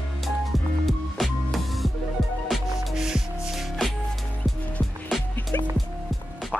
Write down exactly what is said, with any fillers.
ไป